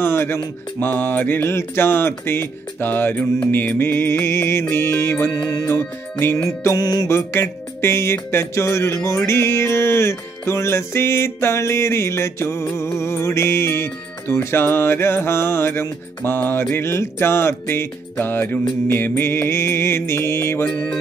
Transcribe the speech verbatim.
മാറിൽ ചാർത്തി താരുണ്യമേ നീ വന്നു നിൻ തുമ്പ് കെട്ടിയിട്ട ചുരുൾമുടിയിൽ തുളസി തളിരില ചൂടി തുഷാരഹാരം മാറിൽ ചാർത്തി താരുണ്യമേ നീ വന്നു.